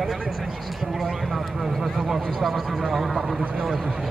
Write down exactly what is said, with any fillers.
Velice nízký průlet nad vzletovou přistávací dráhou pardubického letiště.